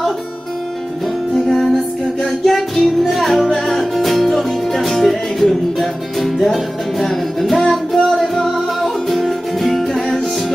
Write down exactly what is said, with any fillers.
手がなす輝きなら飛び出していくんだ。だだだだだ何度でも繰り返し